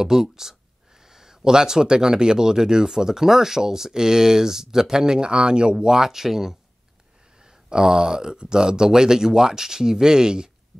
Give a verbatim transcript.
the boots. Well, that's what they're going to be able to do for the commercials, is depending on your watching, uh, the, the way that you watch T V,